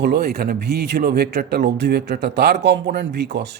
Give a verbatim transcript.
হলো এখানে ভি ছিল ভেক্টরটা, লব্ধি ভেক্টরটা, তার কম্পোনেন্ট ভি কস